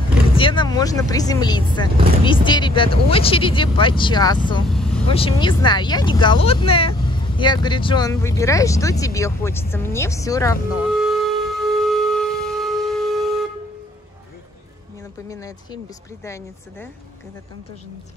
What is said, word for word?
где нам можно приземлиться. Везде, ребят, очереди по часу. В общем, не знаю, я не голодная. Я говорю, Джон, выбирай, что тебе хочется. Мне все равно. Мне напоминает фильм «Бесприданница», да? Когда там тоже...